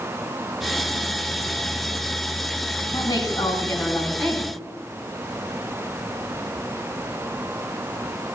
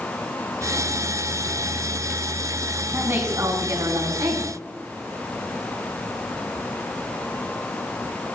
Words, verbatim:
What makes it all together a lovely thing?